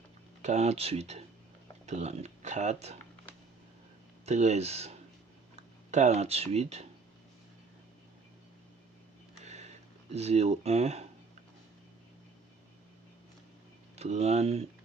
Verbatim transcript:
quarante-huit, trente-quatre, treize, quarante-huit, zéro un, trente